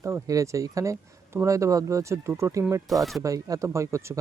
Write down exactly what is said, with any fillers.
তাও হেরে যায়। এখানে তোমরা হয়তো ভাবতে পারছো দুটো টিমমেট তো আছে ভাই, এত ভয় করছো।